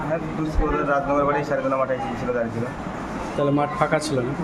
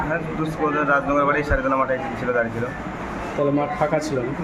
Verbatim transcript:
হ্যাঁ দুষ্কৃতীরা রাজনগর বাড়ি সাড়ে তিনটা মাঠে ছিল দাঁড়িয়ে ছিল। তাহলে মাঠ ফাঁকা ছিল না?